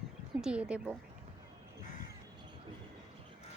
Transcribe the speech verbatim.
দিয়ে দেব।